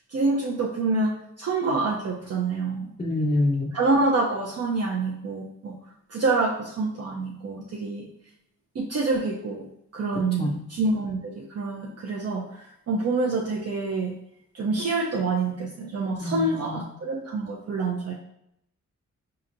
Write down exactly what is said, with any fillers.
기생충 또 보면 선과 악이 없잖아요. 음. 가난하다고 선이 아니고 뭐 부자라고 선도 아니고 되게 입체적이고 그런 그쵸. 주인공들이 그런 그래서 어 보면서 되게 좀 희열도 많이 느꼈어요. 저 막 선과 악 음. 뚜렷한 걸 별로 안 좋아해요.